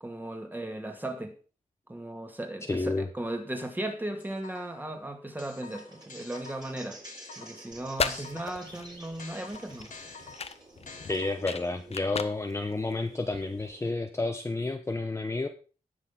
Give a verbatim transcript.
como eh, lanzarte, como, sa- eh, desa- Sí, como desafiarte al final a, a- a empezar a aprender. Es la única manera. Porque si no haces nada, al final no, no hay aprender, ¿no? sí, es verdad. Yo en algún momento también viajé a Estados Unidos con un amigo